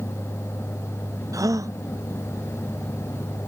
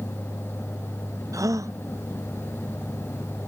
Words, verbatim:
Huh?